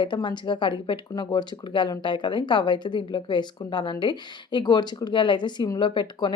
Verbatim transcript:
అయితే మంచిగా కడిగి పెట్టుకున్న గోరుచిక్కుడుకాయలు ఉంటాయి కదా, ఇంకా అవైతే దీంట్లోకి వేసుకుంటానండి. ఈ గోరుచిక్కుడుకాయలు అయితే సిమ్లో పెట్టుకొని